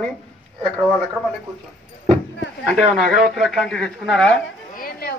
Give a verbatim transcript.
ఎక్కడ వాళ్ళు ఎక్కడ మళ్ళీ కూర్చోండి. అంటే ఏమైనా అగరవత్తులు అట్లాంటివి తెచ్చుకున్నారా?